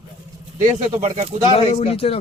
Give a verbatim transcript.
देह से तो बढ़कर कुदार है इसका।